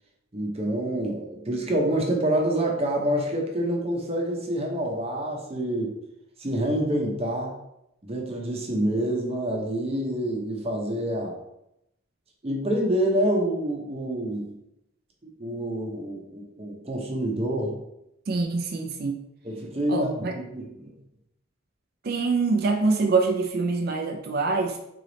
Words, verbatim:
Então, por isso que algumas temporadas acabam. Acho que é porque ele não consegue se renovar, se, se reinventar dentro de si mesmo ali, de fazer a, e prender, né, o, o, o, o consumidor. Sim, sim, sim. Eu fiquei na. Ó, mas tem, já que você gosta de filmes mais atuais.